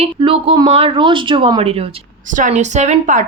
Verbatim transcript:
લોકોમાં રોષ જોવા મળી રહ્યો છે. સ્ટાર ન્યૂઝ સેવન પાટણ.